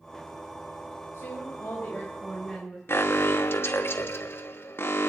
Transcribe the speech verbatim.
Soon all the Earthborn men were detected.